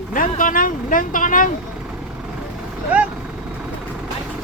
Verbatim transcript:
หนึ่งต่อหนึ่งหนึ่งต่อหนึ่ง